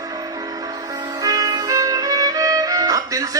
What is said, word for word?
आप दिल से